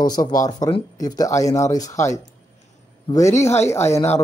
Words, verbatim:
of warfarin if the I N R is high. Very high I N R